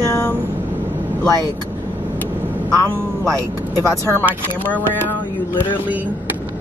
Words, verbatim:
them. Like, I'm like, if I turn my camera around, you literally